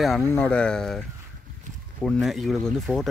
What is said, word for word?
அண்ணனோட பொண்ணு இவளுக்கு வந்து ஃபோட்டோ